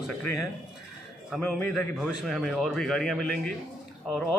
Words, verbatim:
सक्रिय हैं। हमें उम्मीद है कि भविष्य में हमें और भी गाड़ियाँ मिलेंगी और और